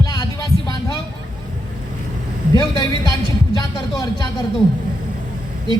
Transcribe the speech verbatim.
आपला आदिवासी बांधव देवदैवितांची पूजा करतो, अर्चा करतो. एक